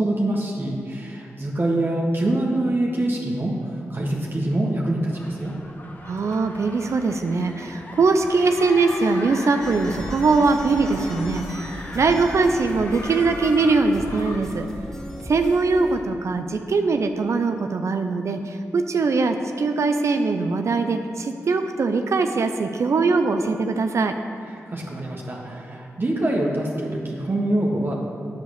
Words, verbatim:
届きますし、図解や キューアンドエー 形式の解説記事も役に立ちますよ。ああ、便利そうですね。公式 エスエヌエス やニュースアプリの速報は便利ですよね。ライブ配信もできるだけ見るようにしてるんです。専門用語とか実験名で戸惑うことがあるので、宇宙や地球外生命の話題で知っておくと理解しやすい基本用語を教えてください。かしこまりました。理解を助ける基本用語は